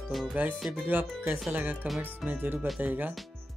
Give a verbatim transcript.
तो गाइस ये वीडियो आपको कैसा लगा कमेंट्स में ज़रूर बताइएगा।